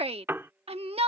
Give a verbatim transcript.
afraid. I'm